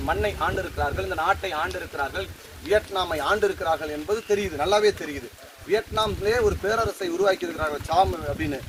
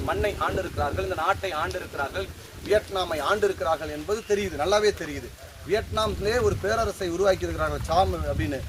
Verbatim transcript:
மண்ணை ஆண்டு இருக்கிறார்கள், இந்த நாட்டை ஆண்டு இருக்கிறார்கள், வியட்நாமை ஆண்டு இருக்கிறார்கள் என்பது தெரியுது, நல்லாவே தெரியுது. வியட்நாம்லே ஒரு பேரரசை உருவாக்கி இருக்கிறார்கள் சாம் அப்படின்னு.